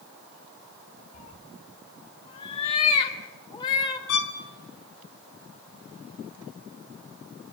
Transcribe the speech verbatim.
(no speech)